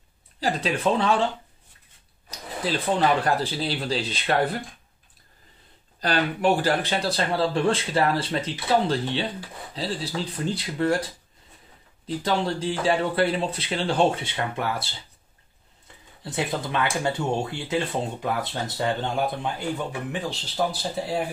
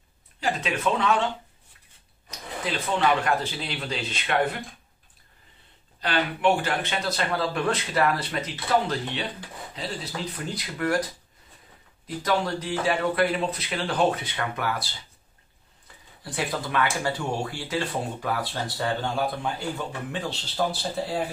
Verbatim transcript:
Ja, de telefoonhouder. De telefoonhouder gaat dus in een van deze schuiven. Um, mogen duidelijk zijn dat, zeg maar, dat bewust gedaan is met die tanden hier. He, dat is niet voor niets gebeurd. Die tanden, die, daardoor kun je hem op verschillende hoogtes gaan plaatsen. En dat heeft dan te maken met hoe hoog je je telefoon geplaatst wenst te hebben. Nou, laten we hem maar even op een middelste stand zetten ergens.